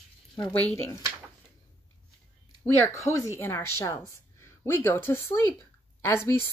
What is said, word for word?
We're waiting. We are cozy in our shells. We go to sleep. As we